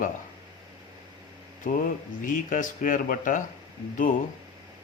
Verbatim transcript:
तो v का square बटा दो